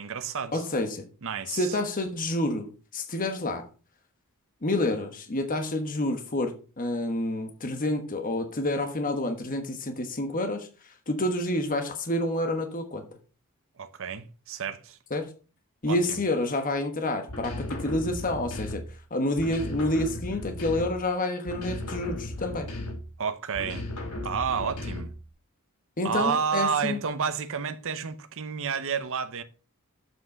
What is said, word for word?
Ou Engraçado. seja, se a Nice. taxa de juro, se tiveres lá mil euros e a taxa de juros for hum, trezentos, ou te der ao final do ano trezentos e sessenta e cinco euros, tu todos os dias vais receber um euro na tua conta, Ok, certo. certo? E esse Ótimo. euro já vai entrar para a capitalização, ou seja, no dia, no dia seguinte aquele euro já vai render-te juros também. Ok. Ah, ótimo. Então é Ah, assim. então basicamente tens um porquinho mealheiro lá dentro.